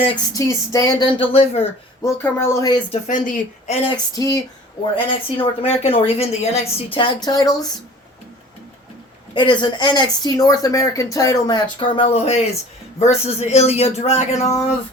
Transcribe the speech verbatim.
N X T Stand and Deliver. Will Carmelo Hayes defend the N X T or N X T North American or even the N X T Tag titles? It is an N X T North American title match. Carmelo Hayes versus Ilya Dragunov.